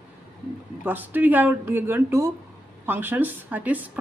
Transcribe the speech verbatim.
first we have we are going to functions, that is